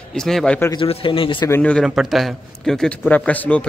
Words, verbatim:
इसमें वाइपर की ज़रूरत है नहीं, जैसे वेन्यू वगैरह में पड़ता है, क्योंकि तो पूरा आपका स्लोप